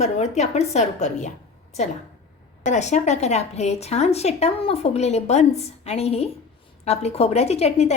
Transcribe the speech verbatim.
बरोबर ती आपण सर्व करूया. चला, तर अशा प्रकारे आपले छानसे टम्म फुगलेले बन्स आणि ही आपली खोबऱ्याची चटणी तयार